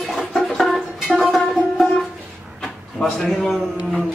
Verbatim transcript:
Pas lagi mau